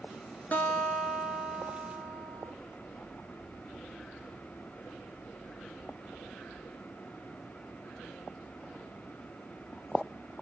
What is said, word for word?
(no speech)